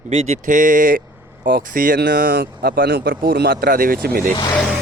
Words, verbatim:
ਵੀ ਜਿੱਥੇ ਆਕਸੀਜਨ ਆਪਾਂ ਨੂੰ ਭਰਪੂਰ ਮਾਤਰਾ ਦੇ ਵਿੱਚ ਮਿਲੇ।